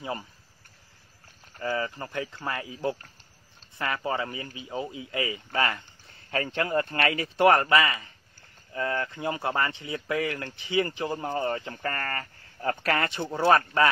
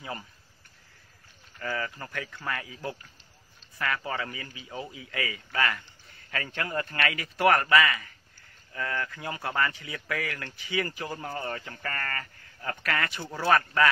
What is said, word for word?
nhom nó phải khai ý bục xa poramin vê o e a ba hành chẳng ở ngày đi toa ba nhom có ban chi liệt p nâng chiên trôn màu ở trong ca ca chụp rót ba